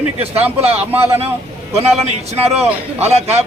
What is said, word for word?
మీకు స్టాంపులు అమ్మాలను కొనాలని ఇచ్చినారో అలా